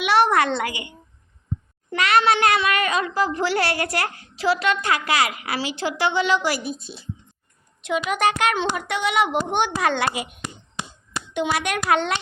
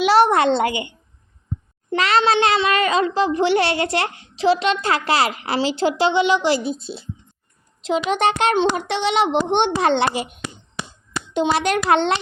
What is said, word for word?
ভাল লাগে না মানে আমার অল্প ভুল হয়ে গেছে ছোট থাকার আমি ছোটগুলো কই দিচ্ছি ছোট থাকার মুহূর্তগুলো বহুত ভাল লাগে তোমাদের ভাল লাগে